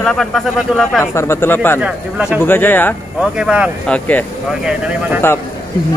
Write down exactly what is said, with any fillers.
delapan, Pasar Batu delapan. Pasar Batu delapan. Ciboga Jaya. Oke, Bang. Oke. Oke, terima kasih. Tetap.